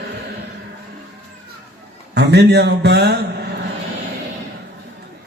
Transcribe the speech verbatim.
Amin ya Rabbal.